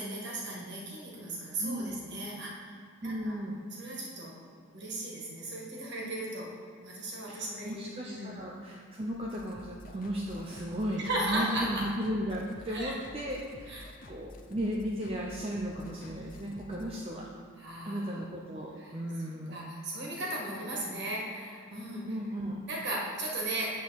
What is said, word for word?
でね、確かにね、筋肉のつくそうですね。あ、うなんか、ん。それはちょっと嬉しいですね。そう言っていただけると、私は私なりにもしかしたら、その方からしたら、この人はすごい、こんなことできるんだって思って、こう、ね、見てらっしゃるのかもしれないですね、他の人は。あなたのことを。うーそっか、ん。そういう見方もありますね。うん。うんうん。なんかちょっとね